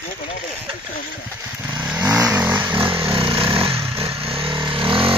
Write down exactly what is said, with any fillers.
(no speech)